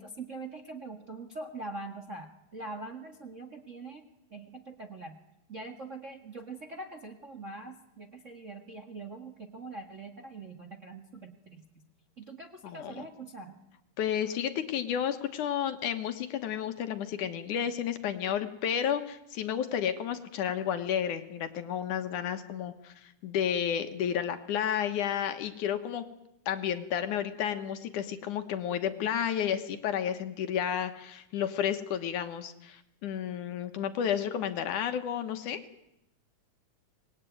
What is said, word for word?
Simplemente es que me gustó mucho la banda, o sea, la banda, el sonido que tiene es espectacular. Ya después fue que yo pensé que eran canciones como más, yo qué sé, divertidas, y luego busqué como la letra y me di cuenta que eran súper tristes. ¿Y tú qué música sueles Oh. escuchar? Pues fíjate que yo escucho eh, música, también me gusta la música en inglés y en español, pero sí me gustaría como escuchar algo alegre. Mira, tengo unas ganas como de, de ir a la playa y quiero como ambientarme ahorita en música así como que muy de playa y así para ya sentir ya lo fresco, digamos. Mm, ¿tú me podrías recomendar algo? No sé.